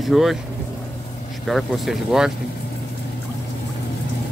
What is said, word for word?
De hoje, espero que vocês gostem.